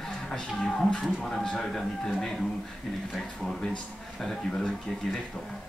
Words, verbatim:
Als je je goed voelt, waarom zou je dan niet meedoen in een gevecht voor winst? Daar heb je wel een keertje recht op.